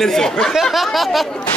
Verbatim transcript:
ですよ。